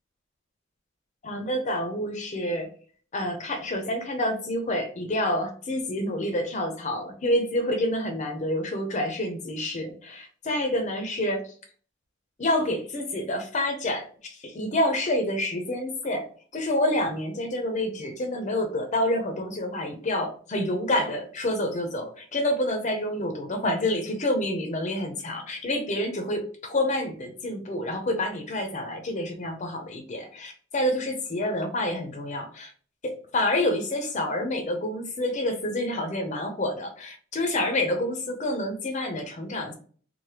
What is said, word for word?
长的感悟是，呃，看首先看到机会，一定要积极努力的跳槽，因为机会真的很难得，有时候转瞬即逝。再一个呢是，要给自己的发展是一定要设一个时间线，就是我两年在这个位置真的没有得到任何东西的话，一定要很勇敢的说走就走，真的不能在这种有毒的环境里去证明你能力很强，因为别人只会拖慢你的进步，然后会把你拽下来，这个也是非常不好的一点。再一个就是企业文化也很重要，反而有一些小而美的公司，这个词最近好像也蛮火的，就是小而美的公司更能激发你的成长